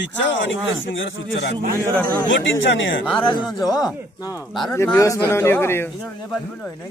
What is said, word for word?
अनि उसले सुँगेर सुत्छ रातमा गोटिन्छ नि यहाँ महाराजगञ्ज हो भारत नेपाली पनि होइन